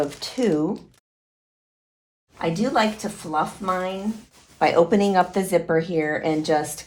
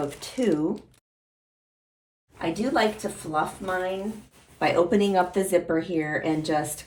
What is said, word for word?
of two. I do like to fluff mine by opening up the zipper here and just